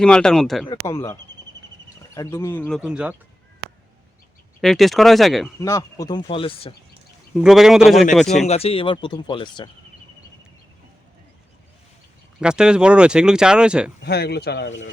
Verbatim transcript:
কি মালটার মধ্যে? কমলা, একদমই নতুন জাত। এই টেস্ট করা হয়েছে আগে? না, প্রথম ফল এসছে। গ্রো ব্যাগের মধ্যে দেখতে পাচ্ছি ম্যাক্সিমাম গাছেই এবার প্রথম ফল এসছে। গাছটা বেশ বড় রয়েছে। এগুলো কি চারা রয়েছে? হ্যাঁ, এগুলো চারা अवेलेबल।